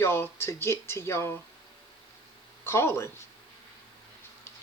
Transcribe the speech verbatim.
y'all to get to y'all calling.